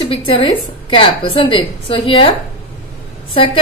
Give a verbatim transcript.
picture is cap, isn't it? So here second